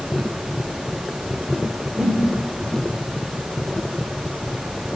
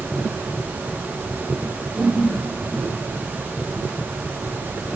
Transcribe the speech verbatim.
(no speech)